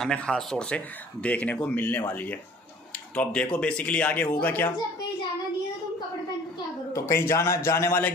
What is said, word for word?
हमें ख़ास तौर से देखने को मिलने वाली है। तो अब देखो बेसिकली आगे होगा क्या, कहीं जाना नहीं है तो तुम कपड़े पहन के क्या करोगे? तो कहीं जाना जाने वाले